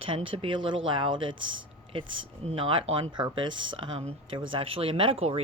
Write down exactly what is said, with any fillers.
tend to be a little loud. It's it's not on purpose. Um, there was actually a medical reason